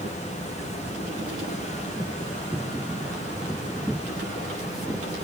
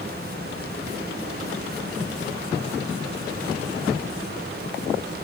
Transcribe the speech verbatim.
(no speech)